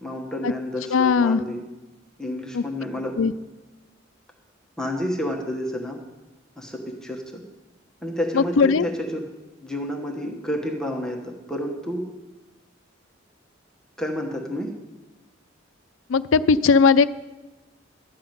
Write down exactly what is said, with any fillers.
Mountain and the अच्छा. Snow मांजी. इंग्लिशमधनं आहे मला ओके. मांजिस आहे वाटतं त्याचं नाव, असं पिक्चरचं आणि मग त्याच्यामध्ये पुढे? त्याच्या जीव जीवनामध्ये कठीण भावना येतात. परंतु काय म्हणता तुम्ही? मग त्या पिक्चरमध्ये